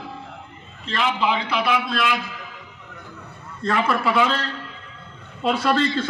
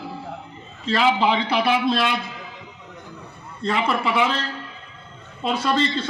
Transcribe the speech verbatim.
कि आप भारी तादाद में आज यहाँ पर पधारे और सभी किसान